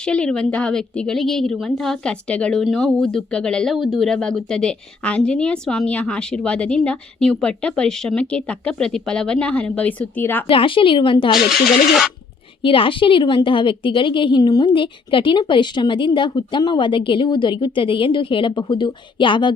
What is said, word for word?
ರಾಶಿಯಲ್ಲಿರುವಂತಹ ವ್ಯಕ್ತಿಗಳಿಗೆ ಇರುವಂತಹ ಕಷ್ಟಗಳು, ನೋವು, ದುಃಖಗಳೆಲ್ಲವೂ ದೂರವಾಗುತ್ತದೆ. ಆಂಜನೇಯ ಸ್ವಾಮಿಯ ಆಶೀರ್ವಾದದಿಂದ ನೀವು ಪಟ್ಟ ಪರಿಶ್ರಮಕ್ಕೆ ತಕ್ಕ ಪ್ರತಿಫಲವನ್ನು ಅನುಭವಿಸುತ್ತೀರಾ. ರಾಶಿಯಲ್ಲಿರುವಂತಹ ವ್ಯಕ್ತಿಗಳಿಗೆ ಈ ರಾಶಿಯಲ್ಲಿರುವಂತಹ ವ್ಯಕ್ತಿಗಳಿಗೆ ಇನ್ನು ಮುಂದೆ ಕಠಿಣ ಪರಿಶ್ರಮದಿಂದ ಉತ್ತಮವಾದ ಗೆಲುವು ದೊರೆಯುತ್ತದೆ ಎಂದು ಹೇಳಬಹುದು. ಯಾವಾಗ